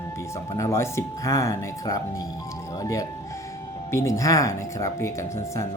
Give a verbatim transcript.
ปีสองพันห้าร้อยสิบห้านะครับนี่หรือว่าเรียกปีหนึ่งห้านะครับเรียกกันสั้นๆ